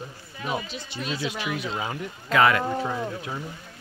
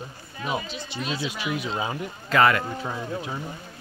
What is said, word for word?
No, just these are just trees around it. Got it. We're trying to determine.